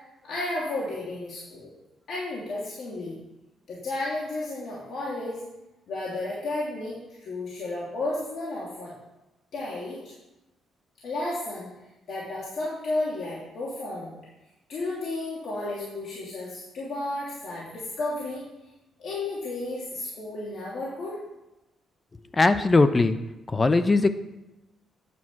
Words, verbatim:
I avoided in school. And interestingly, the challenges in the college, whether academic, social, or personal, often teach lessons that are subtle yet profound. Do you think college pushes us towards self discovery in ways school never could? Absolutely. College is a